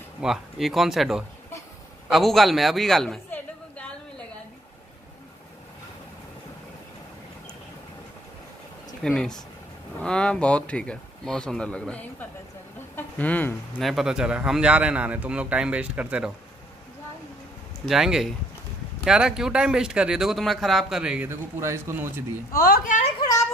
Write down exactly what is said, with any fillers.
वाह, ये कौन शेडो है? अबू गाल में, अभी गाल में शेडो को गाल में लगा दी। फिनिश। हाँ बहुत ठीक है, बहुत सुंदर लग रहा है। नहीं पता चल रहा। हम्म नहीं पता चल रहा। हम जा रहे हैं नहाने, तुम लोग टाइम वेस्ट करते रहो। जाएंगे ही क्या रहा, क्यों टाइम वेस्ट कर रही है? देखो तुम्हारा खराब कर रही है, देखो पूरा इसको नोच दिए। ओ क्या खराब